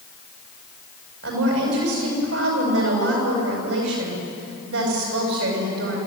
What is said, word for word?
A more interesting problem than a walk over a glacier, thus sculptured in a dorm